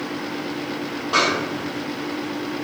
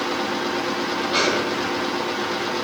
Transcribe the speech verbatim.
(no speech)